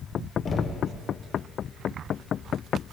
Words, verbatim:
(no speech)